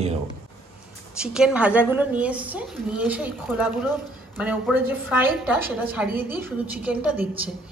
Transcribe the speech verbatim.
Chicken ভাজাগুলো নিয়ে এসছে, নিয়ে এসে এই খোলাগুলো মানে উপরে যে ফ্রাইটা সেটা ছাড়িয়ে দিয়ে শুধু চিকেনটা দিচ্ছে।